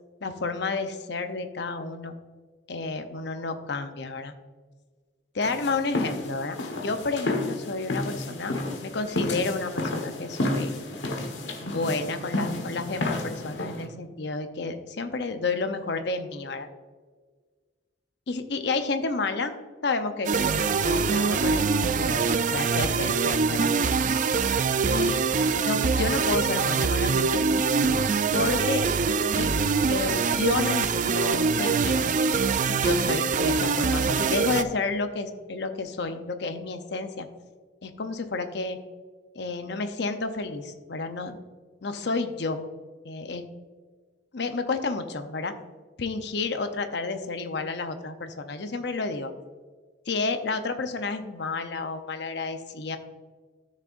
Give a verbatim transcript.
La forma de ser de cada uno, eh, uno no cambia, ¿verdad? Te voy a dar más un ejemplo, ¿verdad? Yo, por ejemplo, soy una persona, me considero una persona que soy buena con las, con las demás personas en el sentido de que siempre doy lo mejor de mí, ¿verdad? Y, y, y hay gente mala, sabemos que hay gente no, yo no puedo ser buena con la gente porque yo no yo soy esa forma. Si dejo de ser lo que, lo que soy, lo que es mi esencia, es como si fuera que eh, no me siento feliz, ¿verdad? No, no soy yo. Eh, eh, me, me cuesta mucho, ¿verdad? Fingir o tratar de ser igual a las otras personas. Yo siempre lo digo. Si es, la otra persona es mala o malagradecida,